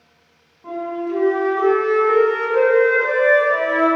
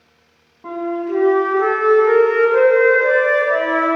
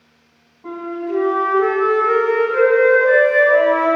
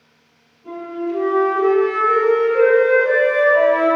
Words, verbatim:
(no speech)